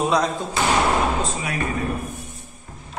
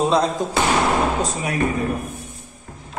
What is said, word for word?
हो रहा है तो आपको सुनाई नहीं देगा।